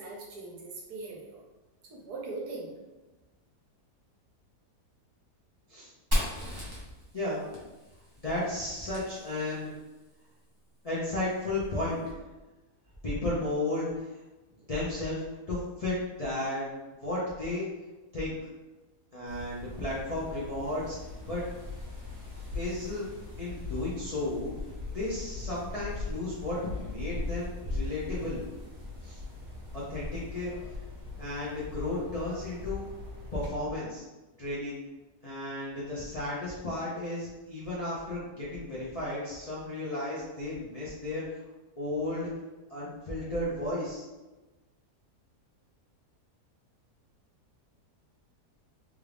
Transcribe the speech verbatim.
that changes behavior. So, what do you think? Yeah, that's such an insightful point. People mold themselves to fit that what they think, and the platform rewards, but is in doing so, they sometimes lose what made them relatable, authentic, and growth turns into performance training. And the saddest part is, even after getting verified, some realize they miss their old, unfiltered voice.